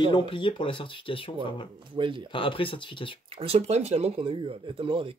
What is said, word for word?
Ils l'ont plié pour la certification. Voilà, vous voyez le dire. Enfin, après certification. Le seul problème finalement qu'on a eu, notamment avec